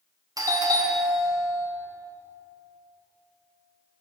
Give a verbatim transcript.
(no speech)